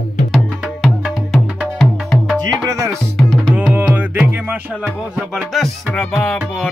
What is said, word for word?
जी brothers, तो देखिए माशाल्लाह बहुत जबरदस्त रबाब और